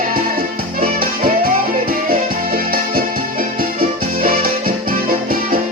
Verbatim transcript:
(no speech)